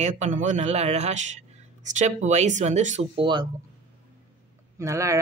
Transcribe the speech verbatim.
பண்ணும்போது நல்லா அழகாக ஸ்டெப் வைஸ் வந்து சூப்பராக இருக்கும். நல்லா அழகாக